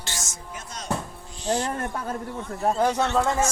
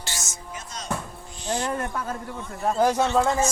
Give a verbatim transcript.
এই এই পাকার ভিতর পড়ছে যা এই শোন বড় নেই